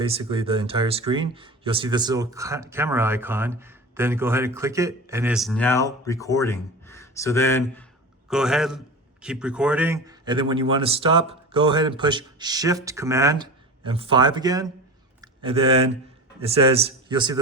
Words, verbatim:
basically the entire screen, you'll see this little camera icon. Then go ahead and click it, and it's now recording. So then go ahead, keep recording, and then when you want to stop, go ahead and push Shift Command and five again, and then it says, you'll see the